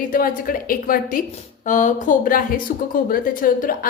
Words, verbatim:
इथं माझ्याकडे एक वाटी खोबरं आहे, सुकं खोबरं. त्याच्यानंतर